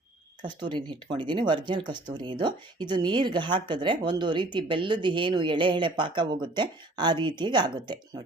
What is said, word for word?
ಕಸ್ತೂರಿನ ಇಟ್ಕೊಂಡಿದ್ದೀನಿ, ಒರಿಜಿನಲ್ ಕಸ್ತೂರಿ ಇದು. ಇದು ನೀರಿಗೆ ಹಾಕಿದ್ರೆ ಒಂದು ರೀತಿ ಬೆಲ್ಲದ ಏನು ಎಳೆ ಎಳೆ ಪಾಕ ಹೋಗುತ್ತೆ ಆ ರೀತಿಗೆ ಆಗುತ್ತೆ ನೋಡಿ.